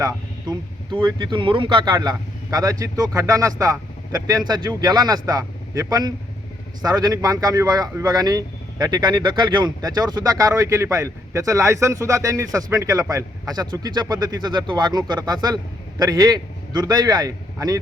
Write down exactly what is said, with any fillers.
तुम तू तिथून मुरुम का काढला, कदाचित तो खड्डा नसता तर त्यांचा जीव गेला नसता, हे पण सार्वजनिक बांधकाम विभागा विभागाने या ठिकाणी दखल घेऊन त्याच्यावर सुद्धा कारवाई केली पाहिजे, त्याचं लायसन्ससुद्धा त्यांनी सस्पेंड केलं पाहिजे। अशा चुकीच्या पद्धतीचं जर तो वागणूक करत असेल तर हे दुर्दैवी आहे आणि